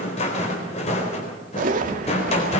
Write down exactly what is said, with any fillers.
(no speech)